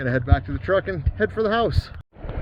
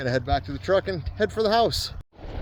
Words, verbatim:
Gonna head back to the truck and head for the house.